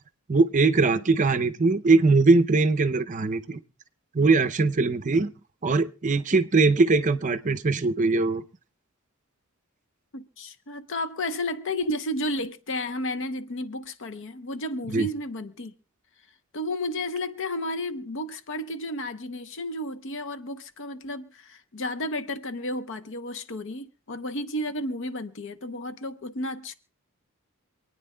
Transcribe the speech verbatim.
वो एक रात की कहानी थी, एक मूविंग ट्रेन के अंदर कहानी थी। पूरी एक्शन फ़िल्म थी और एक ही ट्रेन के कई कंपार्टमेंट्स में शूट हुई है वो। अच्छा, तो आपको ऐसा लगता है कि जैसे जो लिखते हैं, मैंने जितनी बुक्स पढ़ी हैं वो जब जी। मूवीज में बनती, तो वो मुझे ऐसा लगता है हमारे बुक्स पढ़ के जो इमेजिनेशन जो होती है और बुक्स का मतलब ज़्यादा बेटर कन्वे हो पाती है वो स्टोरी, और वही चीज़ अगर मूवी बनती है तो बहुत लोग उतना अच्छा